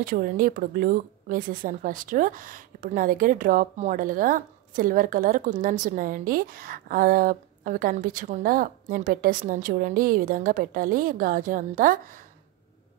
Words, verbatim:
చూడండి ఇప్పుడు గ్లూ వేసేసాను ఫస్ట్. ఇప్పుడు నా దగ్గర డ్రాప్ మోడల్గా సిల్వర్ కలర్ కుందన్స్ ఉన్నాయండి, అవి కనిపించకుండా నేను పెట్టేస్తున్నాను. చూడండి ఈ విధంగా పెట్టాలి గాజు అంతా.